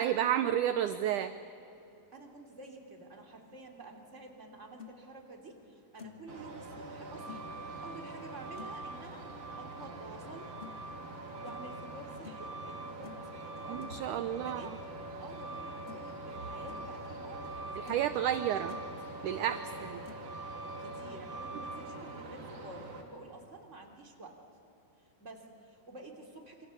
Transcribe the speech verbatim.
هيبقى هعمل رياضه ازاي؟ انا كنت زيك كده، انا حرفيا بقى من ساعه ما انا عملت الحركه دي انا كل يوم الصبح اصحى اول حاجه بعملها ان انا اتوضى واصلي واعمل فطار صحي. ما شاء الله الحياه اتغيرت للاحسن كتير. انا كنت بنزل شغل من غير فطار، بقول اصلا ما عنديش وقت بس، وبقيت الصبح كده